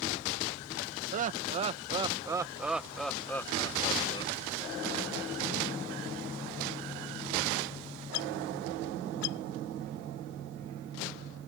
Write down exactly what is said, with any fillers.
(no speech)